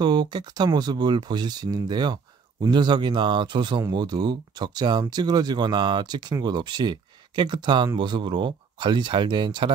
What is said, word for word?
바닥도 깨끗한 모습을 보실 수 있는데요. 운전석이나 조수석 모두 적재함 찌그러지거나 찍힌 곳 없이 깨끗한 모습으로 관리 잘 된 차량